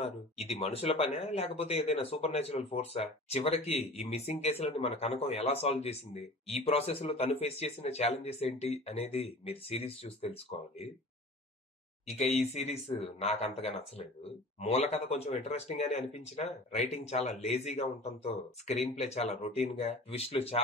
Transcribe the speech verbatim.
ఇది మనుషుల పనే లేకపోతే ఏదైనా సూపర్ న్యాచురల్ ఫోర్సా? చివరికి ఈ మిస్సింగ్ కేసులని మన కనకం ఎలా సాల్వ్ చేసింది, ఈ ప్రాసెస్ లో తను ఫేస్ చేసిన ఛాలెంజెస్ ఏంటి అనేది మీరు సిరీస్ చూసి తెలుసుకోవాలి. ఇక ఈ సిరీస్ నాకు అంతగా నచ్చలేదు. మూల కథ కొంచెం ఇంట్రెస్టింగ్ గానే అనిపించినా రైటింగ్ చాలా లేజీగా ఉండటంతో స్క్రీన్ ప్లే చాలా రొటీన్ గా, ట్విస్ట్లు చాలా